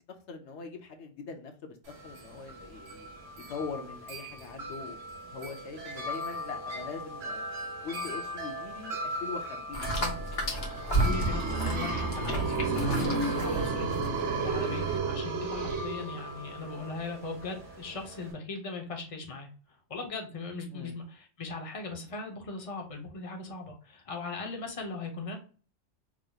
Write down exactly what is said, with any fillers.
بيستخسر إن هو يجيب حاجة جديدة لنفسه، بيستخسر إن هو يبقى ي ي يطوّر من أي حاجة عنده، هو شايف إن دايمًا لأ أنا لازم كل قرش ييجي لي أشيله وأخبّيه. عشان كده حرفيًا يعني أنا باقولها لك أهو بجد، الشخص البخيل ده ما ينفعش تعيش معاه، والله بجد م مش مش إمم. مش على حاجة، بس فعلًا البُخل ده صعب، البُخل دي حاجة صعبة، أو على الأقل مثلًا لو هيكون